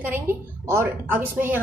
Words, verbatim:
करेंगे और अब इसमें